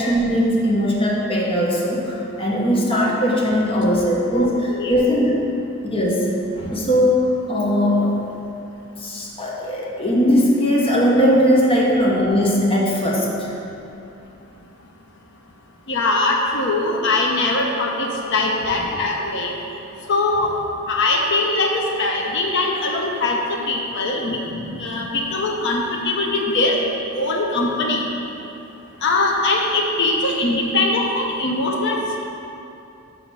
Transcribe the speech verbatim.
Question brings emotional pain also, and we start questioning ourselves. Means if yes, so uh, s- in this case, alone time feels like loneliness at first. Yeah, true. I never thought it's like that that way. So I think like spending time alone helps the people be, uh, become a comfortable with their own company. Uh, and it teaches independence and emotional